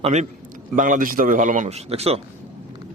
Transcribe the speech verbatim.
আমি বাংলাদেশি তবে ভালো মানুষ, দেখছো?